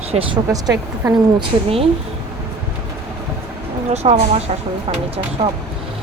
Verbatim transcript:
শেষ শোকেসটা একটুখানি মুছে নিই। এগুলো সব আমার শাশুড়ির ফার্নিচার, সব